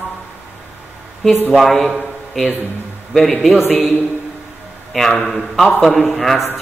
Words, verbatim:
His wife is very busy and often has